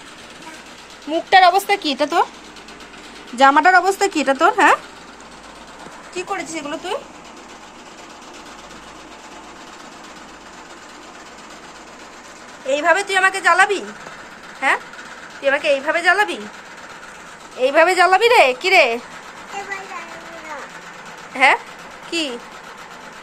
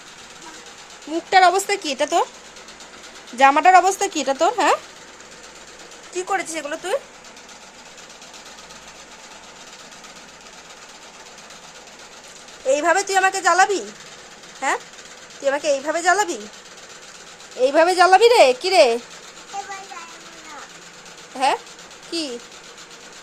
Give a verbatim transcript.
মুখটার অবস্থা কি এটা তোর? জামাটার অবস্থা কি এটা তোর? হ্যাঁ কি করেছিস এগুলো তুই? এইভাবে তুই আমাকে জ্বালাবি? হ্যাঁ তুই আমাকে এইভাবে জ্বালাবি? এইভাবে জ্বালাবি রে? কি রে? হ্যাঁ কি